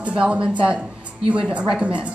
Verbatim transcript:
development that you would recommend?